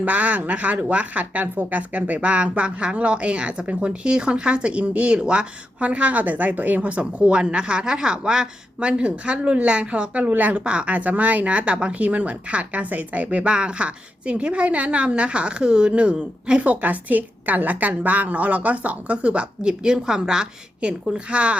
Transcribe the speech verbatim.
บ้างนะคะหรือว่าขาดการโฟกัสกันไปบ้างบางครั้งเราเองอาจจะเป็นคนที่ค่อนข้างจะอินดี้หรือว่าค่อนข้างเอาแต่ใจตัวเองพอสมควรนะคะถ้าถามว่ามันถึงขั้นรุนแรงทะเลาะกันรุนแรงหรือเปล่าอาจจะไม่นะแต่บางทีมันเหมือนขาดการใส่ใจไปบ้างค่ะสิ่งที่ไพ่แนะนำนะคะคือหนึ่งให้โฟกัสที่กันและกันบ้างเนาะแล้วก็สองก็คือแบบหยิบยื่นความรักเห็นคุณค่า